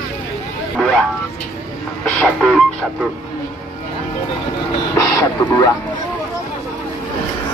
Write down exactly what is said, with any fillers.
dua satu satu satu dua